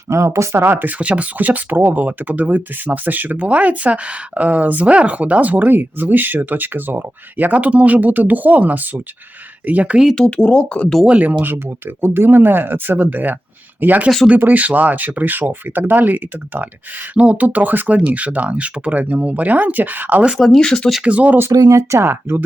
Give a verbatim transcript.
постаратись, хоча б, хоча б спробувати подивитися на все, що відбувається зверху, да, згори, з вищої точки зору. Яка тут може бути духовна суть? Який тут урок долі може бути? Куди мене це веде? Як я сюди прийшла, чи прийшов, і так далі, і так далі. Ну, тут трохи складніше, да, ніж в попередньому варіанті, але складніше з точки зору сприйняття людини.